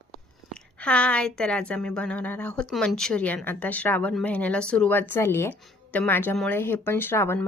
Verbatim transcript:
हाय, तर आज आम्ही बनवणार आहोत मंचुरियन। आता श्रावण महिन्याला सुरुवात झाली आहे, तर माझ्यामुळे हे पण श्रावण